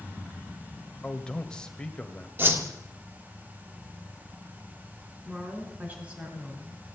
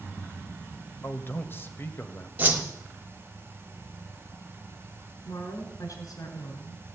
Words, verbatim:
Oh, don't speak of that. Marlon, I shall start mowing.